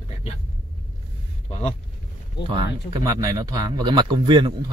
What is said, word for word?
Đẹp nhá. Thoáng không? Thoáng, cái mặt này nó thoáng và cái mặt công viên nó cũng thoáng.